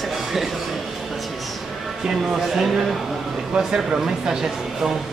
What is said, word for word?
Tiene un nuevo single, dejó de ser promesa, ya es todo un